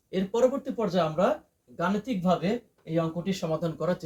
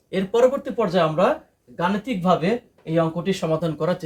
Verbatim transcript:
এর পরবর্তী পর্যায়ে আমরা গাণিতিকভাবে এই অঙ্কটি সমাধান করার